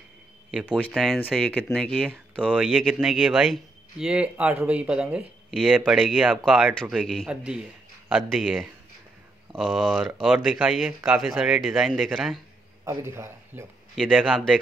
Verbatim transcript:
ये पूछते हैं इनसे ये कितने की है। तो ये कितने की है भाई? ये आठ रुपए की पतंग है। ये पड़ेगी आपको आठ रुपए की। अद्धी है। अद्धी है। और और दिखाइए, काफ़ी सारे डिज़ाइन दिख रहे हैं। अभी दिखा रहा है, लो ये देखा आप देख